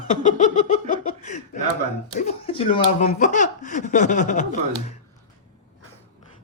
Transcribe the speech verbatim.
Laban. Eh, bakit si lumabang pa? Laban.